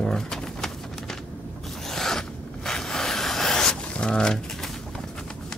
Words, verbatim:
four, five,